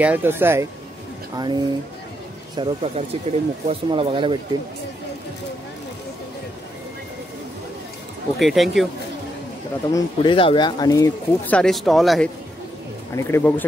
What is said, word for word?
याल तसं आहे आणि सर्व प्रकारचे इकडे मुखवास तुम्हाला बघायला भेटतील. Okay thank you. तर आता आपण पुढे जाऊया आणि खूप सारे स्टॉल आहेत आणि इकडे बघू शकता